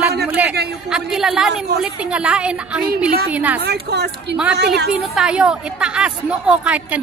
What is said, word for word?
Muli. At kilalanin mulit tingalain ang Pilipinas. Mga Pilipino tayo, itaas noo kahit kanina.